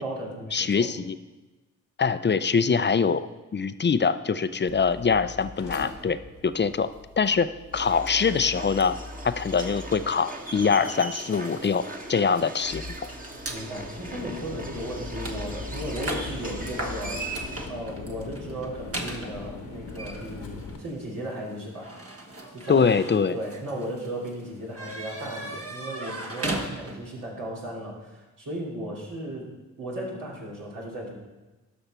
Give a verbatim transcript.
学习，哎，对，学习还有余地的，就是觉得一二三不难，对，有这种。但是考试的时候呢，他肯定会考一二三四五六这样的题目。明白。其实你说的这个问题，我因为我也是有一个呃，我的侄儿可能是那个那个是你姐姐的孩子是吧？对对。对，那我的侄儿比你姐姐的孩子要大一点，因为我的侄儿已经是在高三了，所以我是我在读大学的时候，他就在读